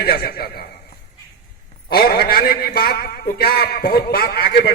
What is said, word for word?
जा सकता था। और हटाने की बात तो क्या बहुत बात आगे बढ़